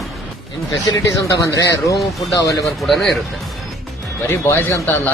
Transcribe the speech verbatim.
ಇನ್ facilities ಅಂತ ಬಂದ್ರೆ room food available ಕೂಡ ಇರುತ್ತೆ. ಬರೀ ಬಾಯ್ಸ್ ಅಂತ ಅಲ್ಲ,